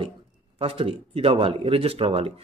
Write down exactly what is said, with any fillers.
ఫస్ట్ది ఇది అవ్వాలి, రిజిస్టర్ అవ్వాలి.